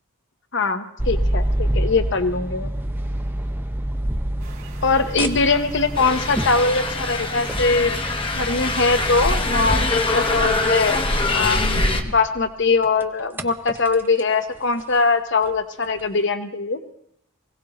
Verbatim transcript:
हाँ ठीक है, ठीक है, ये कर लूंगी मैं। और एक बिरयानी के लिए कौन सा चावल अच्छा रहेगा? जैसे घर में है तो अ, जैसे क्या बोलते हैं, अ, बासमती और मोटा चावल भी है, ऐसा कौन सा चावल अच्छा रहेगा बिरयानी के लिए?